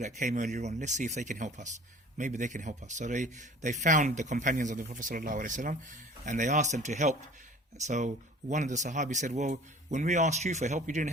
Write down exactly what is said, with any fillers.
that came earlier on. Let's see if they can help us. Maybe they can help us. So they, they found the companions of the Prophet ﷺ and they asked them to help. So one of the Sahabi said, well, when we asked you for help, you didn't